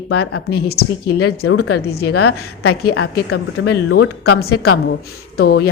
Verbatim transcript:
एक बार अपनी history clear ज़रूर कर दीजिएगा ताकि आपके कंप्यूटर में लोड कम से कम हो। तो